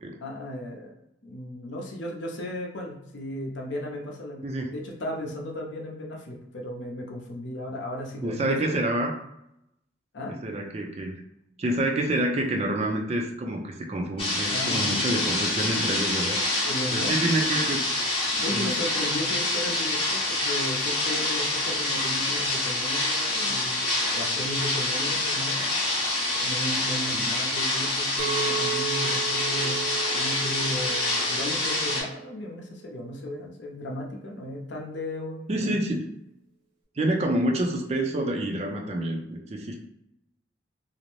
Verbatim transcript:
Sí, Ah, eh, mm, no, sí, yo, yo sé cuál, sí, también a mí me pasa lo sí, mismo. De sí. hecho, estaba pensando también en Ben Affleck, pero me, me confundí. Ahora, ahora sí, ¿Quién pues sabe qué será, prefiero. va? ¿Qué ¿Ah? será que, que, quién sabe qué será que, que normalmente es como que se confunde, es como mucho de confusión entre ellos, ¿verdad? ¿De Pero sí, verdad? dime qué, qué- No, que me sorprendió que él fuera el director, porque siempre veo que los Oscar como películas de comedia y, o actores de comedia en general. No me, me imaginaba que hubiese sido también director de una serie, igual es de drama también, esa serie, o no se ve, es dramática, no es tan de, sí, de sí, sí. Tiene como mucho suspenso y drama también. Sí, sí.